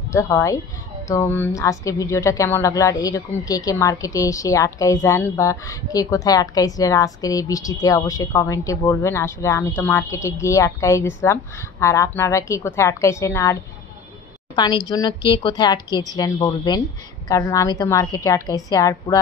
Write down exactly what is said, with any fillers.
করতে হয়। তো আজকে ভিডিওটা কেমন লাগলো, আর এইরকম কে কে মার্কেটে এসে আটকাই যান বা কে কোথায় আটকাইছিলেন আজকের এই বৃষ্টিতে অবশ্যই কমেন্টে বলবেন। আসলে আমি তো মার্কেটে গিয়ে আটকাই গেছিলাম, আর আপনারা কে কোথায় আটকাইছেন আর পানির জন্য কে কোথায় আটকিয়েছিলেন বলবেন, কারণ আমি তো মার্কেটে আটকাইছি। আর পুরা